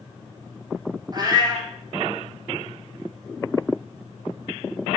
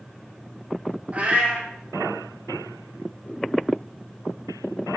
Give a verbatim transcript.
(no speech)